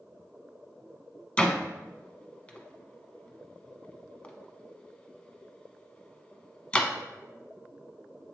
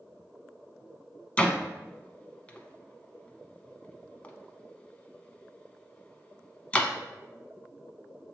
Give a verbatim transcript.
(no speech)